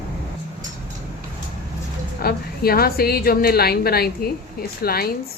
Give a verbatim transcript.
अब यहाँ से ही जो हमने लाइन बनाई थी, इस लाइन